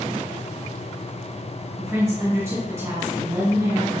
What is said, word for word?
The prince undertook the task and led the mare